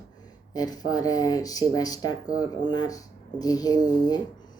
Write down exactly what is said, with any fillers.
এরপরে শিবাস ঠাকুর ওনার গৃহে নিয়ে